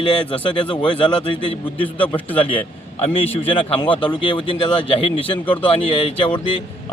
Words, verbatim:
जसं त्याचं वय झालं तशी त्याची बुद्धीसुद्धा भ्रष्ट झाली आहे। आम्ही शिवसेना खामगाव तालुक्यावतीने त्याचा जाहीर निषेध करतो आणि याच्यावरती